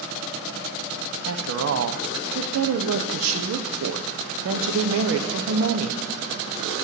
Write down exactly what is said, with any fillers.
After all, what better work could she look for than to be married for her money?